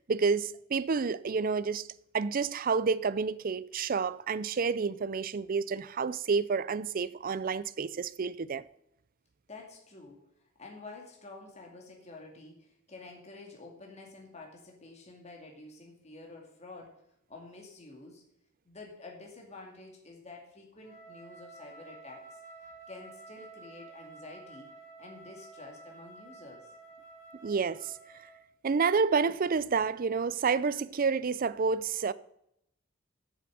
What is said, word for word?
because people, you know, just adjust how they communicate, shop, and share the information based on how safe or unsafe online spaces feel to them. That's true. And while strong cybersecurity can encourage openness and participation by reducing fear or fraud or misuse, the a disadvantage is that frequent news of cyber attacks can still create anxiety and distrust among users. Yes. Another benefit is that, you know, cybersecurity supports uh,